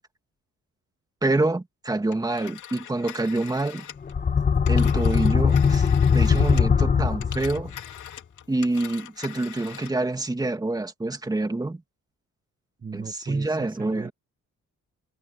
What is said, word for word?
pero cayó mal. Y cuando cayó mal, el tobillo le hizo un movimiento tan feo y se tu- lo tuvieron que llevar en silla de ruedas, ¿puedes creerlo? En No puede silla ser, de se ruedas.